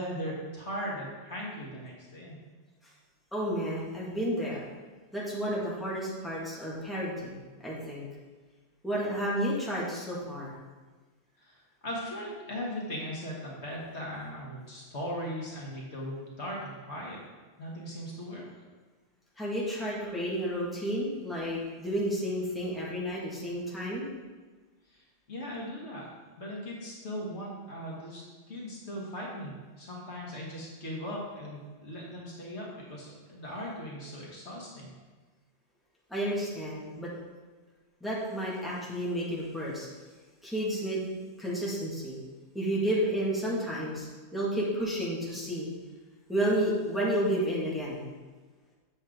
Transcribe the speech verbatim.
then they're tired and cranky the next day. Oh man, I've been there. That's one of the hardest parts of parenting, I think. What have you tried so far? I've tried everything except a bedtime. I read stories. I make the room dark and quiet. Nothing seems to work. Have you tried creating a routine, like doing the same thing every night at the same time? Yeah, I do that. But the kids still want, uh, the s- kids still fight me. Sometimes I just give up and let them stay up because the arguing is so exhausting. I understand, but that might actually make it worse. Kids need consistency. If you give in sometimes, they'll keep pushing to see when, you, when you'll give in again.